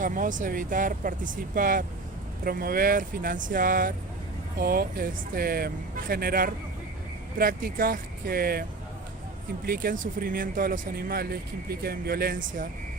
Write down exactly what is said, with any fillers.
Vamos a evitar participar, promover, financiar o este, generar prácticas que impliquen sufrimiento a los animales, que impliquen violencia.